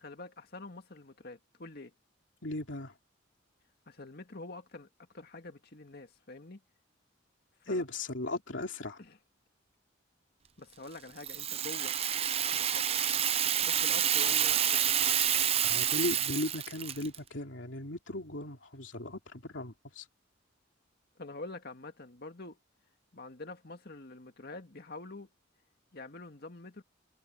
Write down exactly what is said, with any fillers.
خلي بالك احسنهم مصر للمتروات، تقول ليه؟ ليه بقى؟ عشان المترو هو اكتر اكتر حاجه بتشيل الناس، فاهمني؟ ف ايه بس القطر اسرع. بس هقول لك على حاجه، انت جوه المحطه بتروح بالقطر ولا بالمترو؟ هو ده ليه ده ليه مكانه وده ليه مكانه، يعني المترو جوه المحافظة، القطر بره المحافظة. انا هقول لك عامه برضو، عندنا في مصر المتروهات بيحاولوا يعملوا نظام مترو